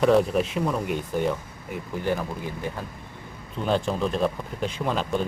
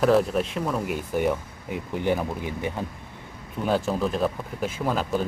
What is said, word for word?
제가 심어 놓은 게 있어요. 여기 보일래나 모르겠는데 한 두 나 정도 제가 파프리카 심어 놨거든요.